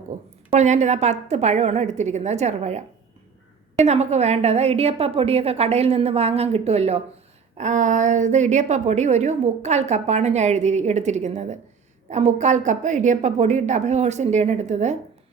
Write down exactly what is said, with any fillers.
അപ്പോൾ ഞാൻ ഇതാ പത്ത് പഴമാണ് എടുത്തിരിക്കുന്നത്, ചെറുപഴം. നമുക്ക് വേണ്ടത് ഇടിയപ്പ പൊടിയൊക്കെ കടയിൽ നിന്ന് വാങ്ങാൻ കിട്ടുമല്ലോ. ഇത് ഇടിയപ്പ പൊടി ഒരു മുക്കാൽ കപ്പാണ് ഞാൻ എഴുതി എടുത്തിരിക്കുന്നത്. ആ മുക്കാൽ കപ്പ് ഇടിയപ്പ പൊടി ഡബിൾ ഹോഴ്സിൻ്റെയാണ് എടുത്തത്.